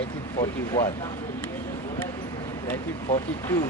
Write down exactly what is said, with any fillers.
nineteen forty-one, nineteen forty-two.